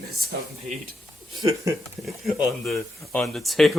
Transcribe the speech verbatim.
mess I've made on the on the table.